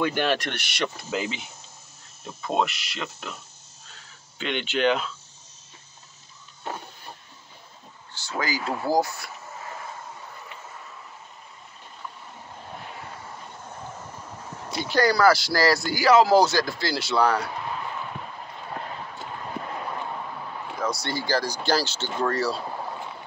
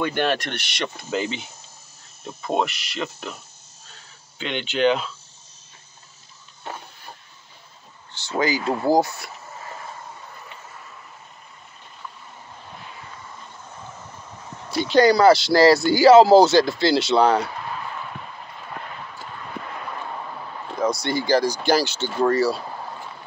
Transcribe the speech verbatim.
Way down to the shifter, baby. The Porsche shifter. Benny Gel. Suede the Wolf. He came out snazzy. He almost at the finish line. Y'all see he got his gangster grill.